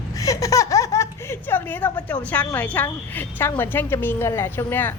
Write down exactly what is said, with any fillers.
ช่วงนี้ต้องประจบช่างหน่อยช่างช่างเหมือนช่างจะมีเงินแหละช่วงเนี้ย